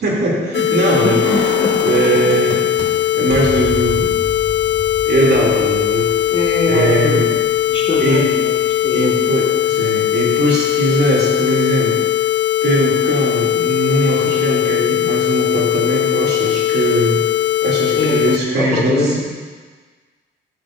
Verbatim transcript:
Não, mas é, é mais do herdado, né? É, e, e, por, sim, e depois se quisesse, por exemplo, ter o cão numa região que é tipo mais um apartamento, achas que achas que esses cães não se